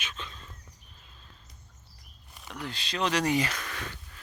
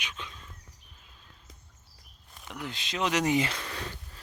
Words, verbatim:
Ще один є.